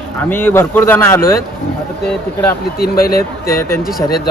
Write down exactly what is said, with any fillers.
आम्ही भरपूर जण आलोय. आता ते तिकडे आपली तीन बैल आहेत त्यांची शर्यत